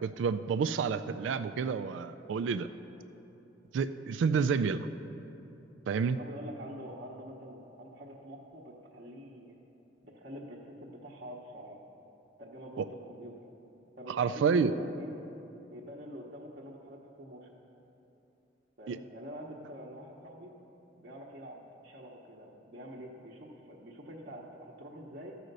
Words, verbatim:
كنت ب- ببص على اللعب وكده واقول ايه ده؟ ازاي الانسان ده ازاي بيلعب؟ مش فاهمني؟ عايز اقول لك عنده عنده مثلا عنده حاجه في مخه بتخليه بتخلي البروسيسور بتاعها اسرع، ترجمه بلغه و- الكمبيوتر. فبتخليه حرفيا. يبان يبان اللي قدامه كانه بيتفرج في سلو موشن. ي- فاهم يعني؟ انا عندي مثلا عندي واحد صاحبي بيعرف يلعب شبهه كده. بيعمل ايه؟ بيشوف بيشوف انت هت... هتروح ازاي